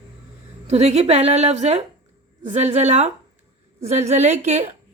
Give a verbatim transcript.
तो देखिए पहला लफ्ज़ है ज़लज़ला। ज़लज़ले के